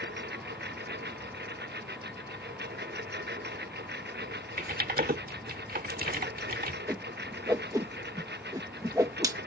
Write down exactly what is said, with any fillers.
(no speech)